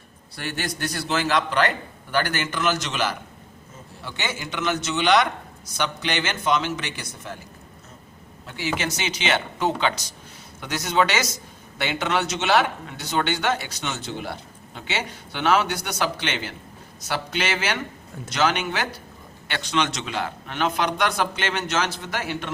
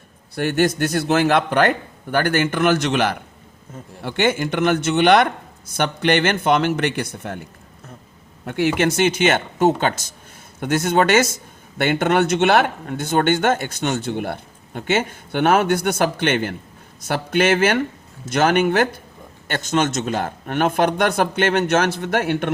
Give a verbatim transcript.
So this this is going up, right? So that is the internal jugular. Okay, internal jugular, subclavian forming brachiocephalic. Okay, you can see it here, two cuts. So this is what is the internal jugular and this is what is the external jugular. Okay, so now this is the subclavian. Subclavian joining with external jugular, and now further subclavian joins with the internal